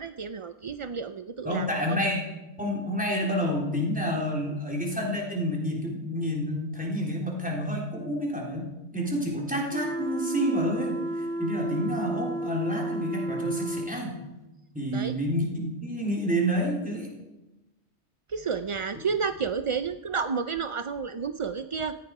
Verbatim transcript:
đấy chị em phải hỏi kỹ xem liệu mình có tự Không, làm được tại hôm không. nay hôm hôm nay bắt đầu tính là ở cái sân lên mà nhìn cái nhìn thấy nhìn cái bậc thềm nó hơi cũ, với cả cái trước chỉ có chát chát xi vào thôi ấy. Thì bây giờ tính là ốp à, lát thì mình gạch vào cho sạch sẽ, thì Đấy, mình nghĩ nghĩ, nghĩ đến đấy chứ. cái sửa nhà chuyên gia kiểu như thế chứ, cứ động vào cái nọ xong lại muốn sửa cái kia.